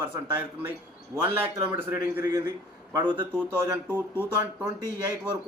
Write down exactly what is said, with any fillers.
Percent tyres ఉన్నాయి. One lakh kilometres reading తిరిగింది. పడితే two thousand two two thousand twenty eight వరకు